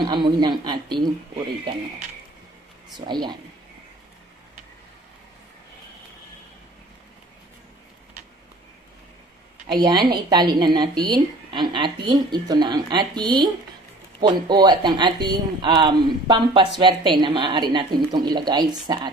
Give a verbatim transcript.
ang amoy ng ating oregano. So, ayan. Ayan, naitali na natin ang ating, ito na ang ating puno at ang ating um, pampaswerte na maaari natin itong ilagay sa